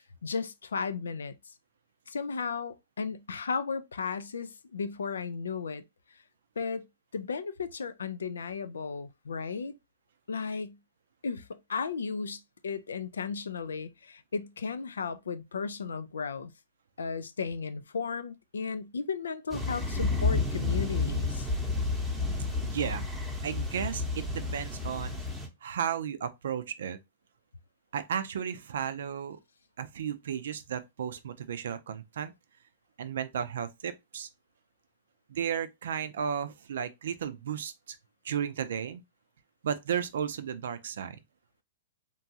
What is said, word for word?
Just five minutes. Somehow, an hour passes before I knew it. But the benefits are undeniable, right? Like, if I used it intentionally, it can help with personal growth, uh, staying informed, and even mental health support communities. Yeah, I guess it depends on how you approach it. I actually follow a few pages that post motivational content and mental health tips. They're kind of like little boost during the day, but there's also the dark side.